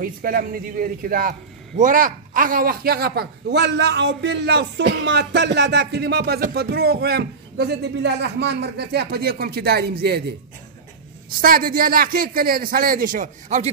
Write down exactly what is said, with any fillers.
هیڅ کلام نه دي ویلي چې دا ګوره هغه وخت هغه په والله او بالله ثم تله دا کلمه به زه په دروغ وایم که زه د بلال رحمان ملګرتیا په دې کوم چې دا نیمځی دی ستا د دې علاقې کلی سړی دی شو او